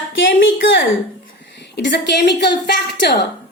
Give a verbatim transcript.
chemical. It is a chemical factor.